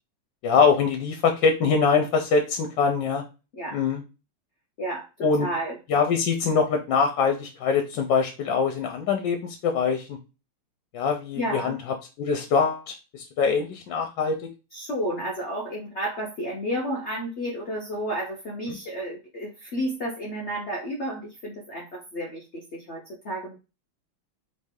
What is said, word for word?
Ja, auch in die Lieferketten hineinversetzen kann, ja. Ja. Mhm. Ja, Und total. ja, wie sieht's denn noch mit Nachhaltigkeit jetzt zum Beispiel aus in anderen Lebensbereichen? Ja, wie wie Ja. handhabst du das dort? Bist du da ähnlich nachhaltig? Schon, also auch eben grad was die Ernährung angeht oder so. Also, für Mhm. mich, äh, äh, fließt das ineinander über und ich finde es einfach sehr wichtig, sich heutzutage